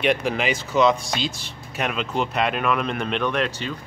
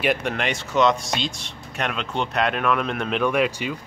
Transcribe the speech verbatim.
Get the nice cloth seats, kind of a cool pattern on them in the middle there too.